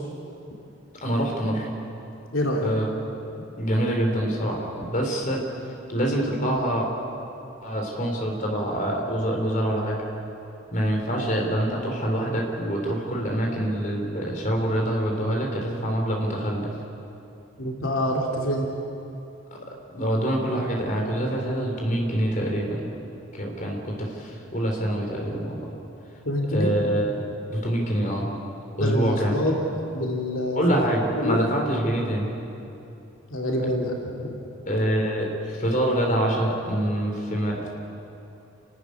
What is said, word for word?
انا رحت مره. ايه رأيك؟ آه، جميله جدا بصراحه، بس لازم تطلعها سبونسر تبع وزارة الوزارة ولا حاجة. ما ينفعش ده انت تروح لوحدك وتروح كل الأماكن اللي الشباب والرياضة هيودوها لك، هتدفع مبلغ متخلف. انت رحت فين؟ ده ودونا كل حاجة يعني، كنت دافع ساعتها ثلاثمية جنيه تقريبا. ك- كان كنت في أولى ثانوي تقريبا والله. ثلاثمية جنيه؟ آه، ثلاثمية جنيه اه. ده أسبوع كامل. بالمواصلات، كل بالفندق حاجة ما كله؟ دفعتش جنيه تاني. غريب جدا. آه، فطار غدا عشاء، مم، في